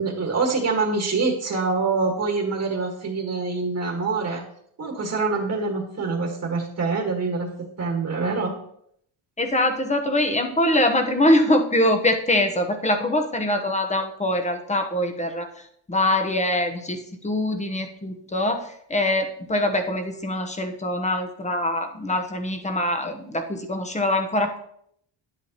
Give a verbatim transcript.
N o si chiama amicizia o poi magari va a finire in amore. Comunque sarà una bella emozione questa per te, eh, da vivere a settembre, vero? Esatto, esatto, poi è un po' il matrimonio più, più atteso, perché la proposta è arrivata da, da un po' in realtà, poi per varie vicissitudini e tutto. E poi vabbè, come testimone ho scelto un'altra un'altra amica, ma da cui si conosceva da ancora